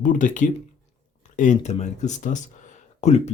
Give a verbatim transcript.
Buradaki en temel kıstas kulüplerin